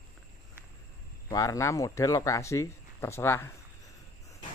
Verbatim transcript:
Warna, model, lokasi terserah.